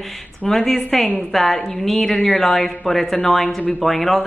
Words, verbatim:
It's one of these things that you need in your life, but it's annoying to be buying it all the